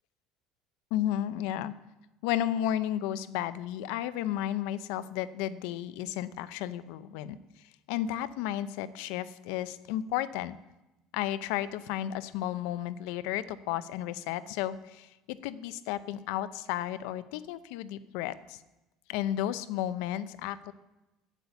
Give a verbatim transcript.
Mm-hmm, yeah. When a morning goes badly, I remind myself that the day isn't actually ruined. And that mindset shift is important. I try to find a small moment later to pause and reset. So it could be stepping outside or taking a few deep breaths. And those moments act